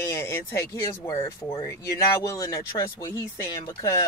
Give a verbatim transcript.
and, and take his word for it. You're not willing to trust what he's saying because